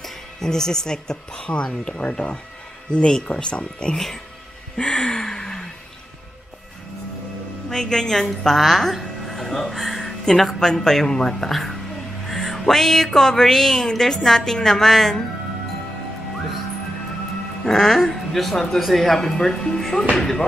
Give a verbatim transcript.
And this is like the pond or the lake or something. May ganyan pa? Ano? Tinakpan pa yung mata. Why are you covering? There's nothing naman. Huh? Just want to say happy birthday. Diba?